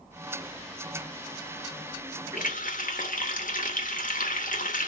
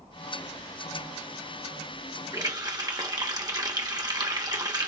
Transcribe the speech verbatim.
(no speech)